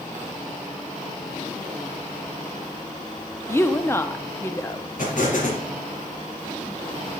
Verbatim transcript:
You and I, you know.